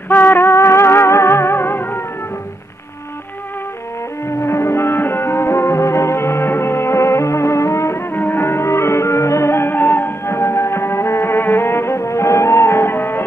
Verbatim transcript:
χαρά.